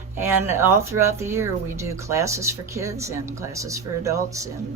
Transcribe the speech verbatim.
And all throughout the year we do classes for kids and classes for adults and